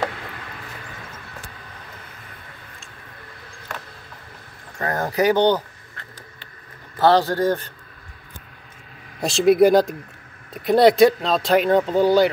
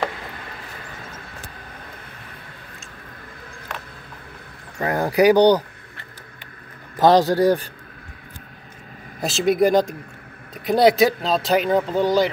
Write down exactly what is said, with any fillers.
Ground cable, positive. That should be good enough to, to connect it, and I'll tighten her up a little later.